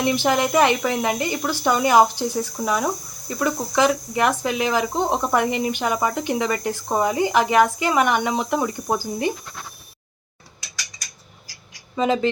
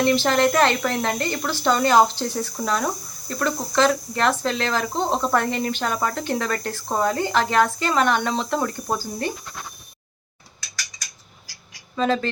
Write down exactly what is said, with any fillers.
నిమిషాలు అయితే అయిపోయిందండి. ఇప్పుడు స్టవ్ని ఆఫ్ చేసేసుకున్నాను. ఇప్పుడు కుక్కర్ గ్యాస్ వెళ్ళే వరకు ఒక పదిహేను నిమిషాల పాటు కింద పెట్టేసుకోవాలి. ఆ గ్యాస్కే మన అన్నం మొత్తం ఉడికిపోతుంది. మన